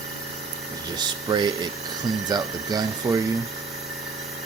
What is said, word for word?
You just spray it, it cleans out the gun for you.